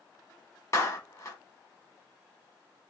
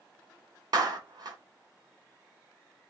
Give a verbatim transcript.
(no speech)